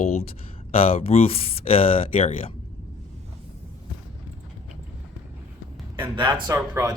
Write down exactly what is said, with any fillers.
old uh, roof uh, area. And that's our project.